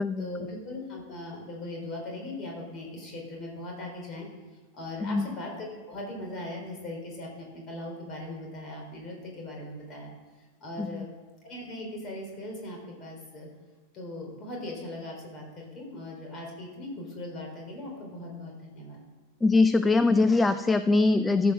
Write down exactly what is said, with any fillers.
तो बिल्कुल हम अ, बिल्कुल ये दुआ करेंगे कि आप अपने इस क्षेत्र में बहुत आगे जाएँ और आपसे हुँ। बात करके बहुत ही मज़ा आया, जिस तरीके से आपने अपनी कलाओं के बारे में बताया, आपने नृत्य के बारे में बताया और जी। कहीं न कहीं इतनी सारी स्किल्स हैं आपके पास, तो बहुत ही अच्छा लगा आपसे बात करके और आज की इतनी खूबसूरत वार्ता के लिए आपका बहुत-बहुत धन्यवाद। जी, शुक्रिया मुझे भी आपसे अपनी अ, जीव